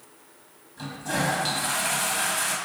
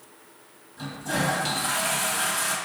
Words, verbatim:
(no speech)